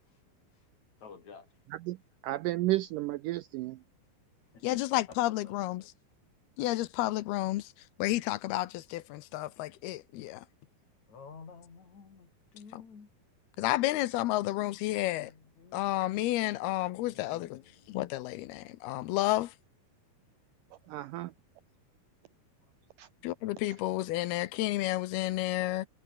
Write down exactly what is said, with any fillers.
I've been, I've been missing them, I guess, then. Yeah, just like public rooms. Yeah, just public rooms where he talk about just different stuff. Like it, yeah. Because I've been in some of the rooms he had. Um, me and, um, who's that other, what that lady name? Um, Love. Uh-huh. Two other people was in there. Kenny Man was in there.